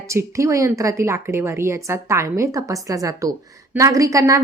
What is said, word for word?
चिठ्ठी व यंत्रातील आकडेवारी याचा ताळमेळ तपासला जातो. नागरिकांना